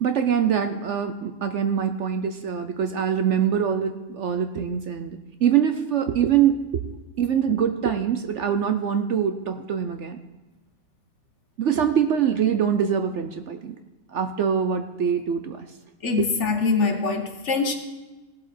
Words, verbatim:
But again, that uh, again, my point is, uh, because I'll remember all the all the things, and even if uh, even even the good times, but I would not want to talk to him again, because some people really don't deserve a friendship, I think, after what they do to us. Exactly my point. Friendship